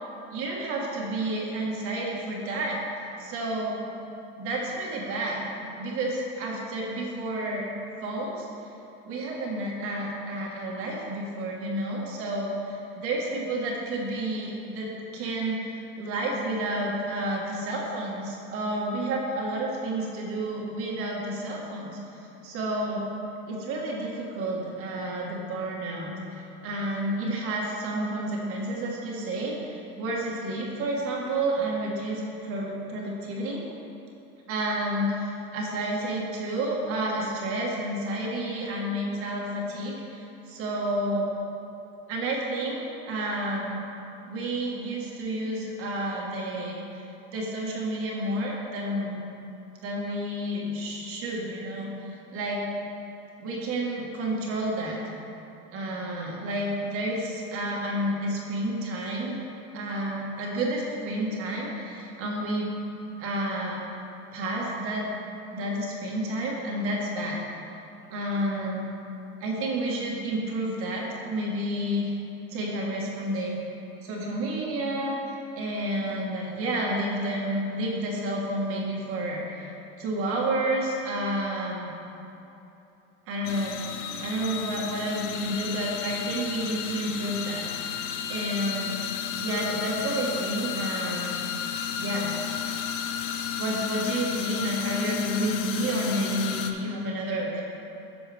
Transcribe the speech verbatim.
you don't have to be anxiety for that. So that's really bad because after before phones we have an, a, a, a life before, you know. So there's people that could be that can live without uh, the cell phones. Uh, we have a lot of things to do without the cell phones. So it's really difficult, uh, the burnout, and it has some consequences, as you say, worse sleep, for example, and reduced pro- productivity. And as I say too, uh, stress, anxiety, and mental fatigue. So, and I think um, we used to use uh, the the social media more than than we should, you know. Like we can control that. Uh, like there is uh, an screen time, uh, a good screen time, and we uh, pass that that screen time, and that's bad. Um, I think we should improve that. Maybe take a rest from the social media, and uh, yeah, leave them, leave the cell phone maybe for two hours. Um, I don't know. I don't know what, what else we can do, but I think we need to improve that. And yeah, that's what I think. Um, yeah. What What do you think? And are you agree with me, or maybe you have another opinion?